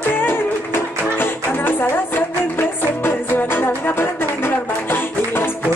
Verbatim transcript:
Cuando las hadas se ven presentes, se van a la vida para tener normal.